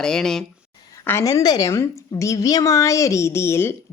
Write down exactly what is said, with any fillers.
പറയണേ. അനന്തരം ദിവ്യമായ രീതിയിൽ